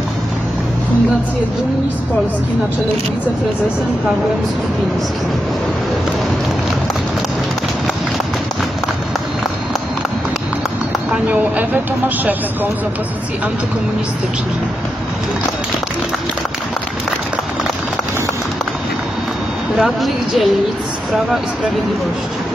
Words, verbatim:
Fundację Dumni z Polski na czele z wiceprezesem Pawłem Skupińskim. Panią Ewę Tomaszewską z opozycji antykomunistycznej. Radnych dzielnic z Prawa i Sprawiedliwości.